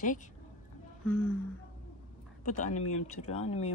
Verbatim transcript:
Hmm. Bu da alüminyum türü. Alüminyum